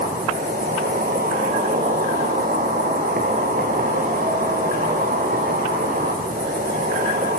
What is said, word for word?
(no speech)